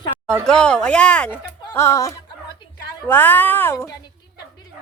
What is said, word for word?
Oh, go. Ayan. Oh. Wow.